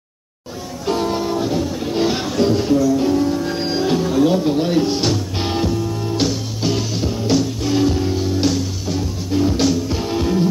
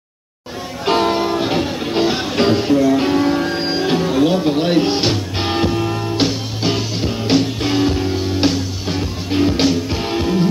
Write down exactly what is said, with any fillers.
But, uh, I love the lights.